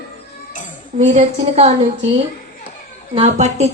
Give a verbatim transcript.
మీరు వచ్చిన కాడ నుంచి నా పట్టి